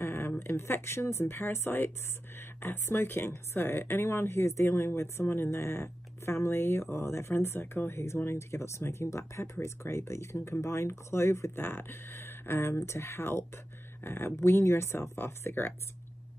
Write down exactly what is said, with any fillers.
um, infections and parasites, uh, smoking. So anyone who's dealing with someone in their family or their friend circle who's wanting to give up smoking, black pepper is great, but you can combine clove with that um, to help uh, wean yourself off cigarettes.